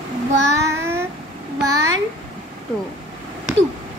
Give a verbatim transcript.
One, one, two, two.